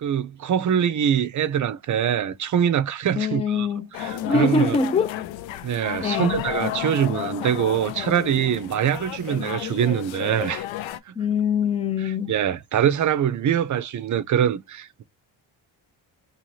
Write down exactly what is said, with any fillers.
그 코 흘리기 애들한테 총이나 칼 같은 거 음, 맞아. 그런 거 네, 네. 손에다가 쥐어주면 안 되고 차라리 마약을 주면 내가 주겠는데 음, 예, 다른 사람을 위협할 수 있는 그런